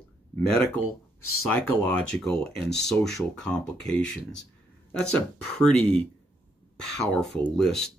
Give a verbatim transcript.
medical, psychological, and social complications. That's a pretty powerful list